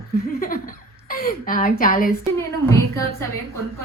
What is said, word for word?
నాకు చాలా ఇష్టం. నేను మేకప్స్ అవేం కొనుక్కో